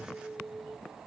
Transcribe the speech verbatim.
(no speech)